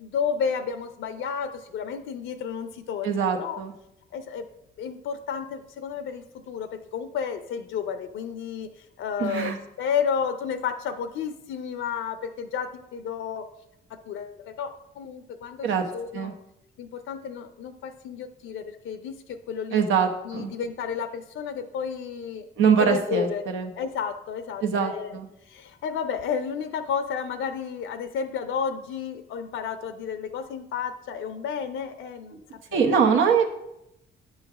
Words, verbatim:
Dove abbiamo sbagliato, sicuramente indietro non si torna, però Esatto. è s è è importante secondo me per il futuro, perché comunque sei giovane, quindi, uhm, spero tu ne faccia pochissimi, ma perché già ti vedo matura, però comunque quando ci Grazie. sono l'importante è no non farsi inghiottire, perché il rischio è quello lì, di Esatto. diventare la persona che poi Non deve vorresti avere. essere. Esatto, esatto. E Esatto. e vabbè, e l'unica cosa magari ad esempio ad oggi ho imparato a dire le cose in faccia, è un bene, ehm, Sì, sapere no, no è